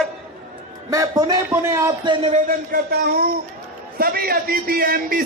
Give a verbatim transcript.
मैं पुनः पुनः आपसे निवेदन करता हूं, सभी अतिथि एमबी